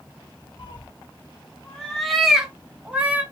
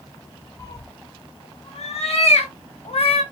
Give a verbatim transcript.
(no speech)